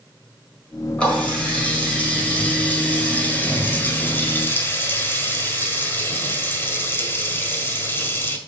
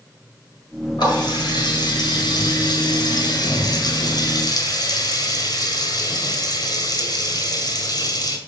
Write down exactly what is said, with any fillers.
(no speech)